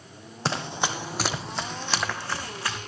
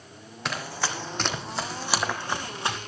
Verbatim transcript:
(no speech)